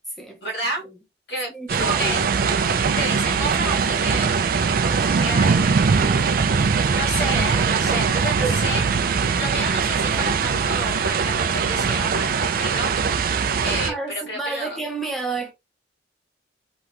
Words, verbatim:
Sí. ¿Verdad? Que sí. Porque, porque dicen cosas no sé, no sé. Entonces, sí, lo mío no sé si fuera tanto porque no estoy diciendo, ¿no? Eh, pero creo que... Vale, qué miedo.